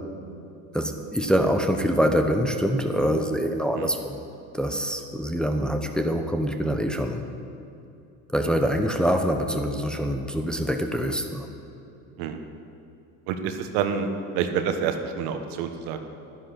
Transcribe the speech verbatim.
dass ich dann auch schon viel weiter bin, stimmt. Äh, das ist eh genau andersrum. Dass sie dann halt später hochkommen, ich bin dann eh schon vielleicht weiter eingeschlafen, aber zumindest schon so ein bisschen weggedöst. Ne? Mhm. Und ist es dann, vielleicht wäre das erstmal so eine Option zu sagen,